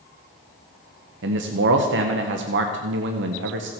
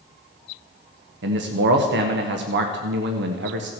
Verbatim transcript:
And this moral stamina has marked New England ever since.